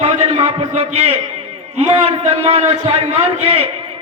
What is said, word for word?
महापुरुषों के मान सम्मान और स्वाभिमान के